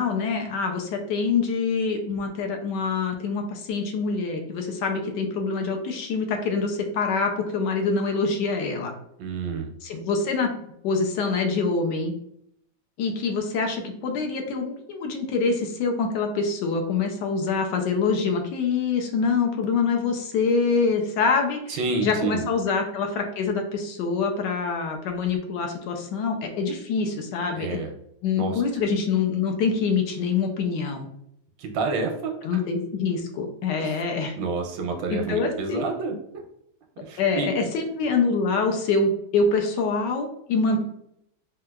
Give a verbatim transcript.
né, ah, você atende uma tera uma tem uma paciente mulher que você sabe que tem problema de autoestima e tá querendo separar, porque o marido não elogia ela. Hum. Se você na posição, né, de homem, e que você acha que poderia ter o mínimo de interesse seu com aquela pessoa, começa a usar, fazer elogio, "mas que isso, não, o problema não é você", sabe, Sim, já começa a sim. usar aquela fraqueza da pessoa pra pra manipular a situação, é é difícil, sabe, é É. hum, por Nossa. isso que a gente não não tem que emitir nenhuma opinião. Que tarefa. Pra não ter esse risco. É. Nossa, é uma tarefa Então muito assim pesada. É é E é sempre anular o seu "eu pessoal" e man